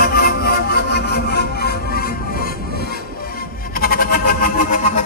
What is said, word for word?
(no speech)